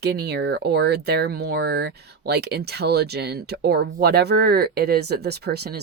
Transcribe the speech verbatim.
skinnier, or they're more like intelligent, or whatever it is that this person is